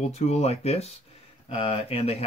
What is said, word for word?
tool like this, uh, and they have